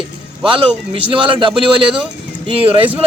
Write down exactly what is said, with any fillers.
వాళ్ళు మిషన్ వాళ్ళకి డబ్బులు ఇవ్వలేదు. ఈ రైస్ మిల్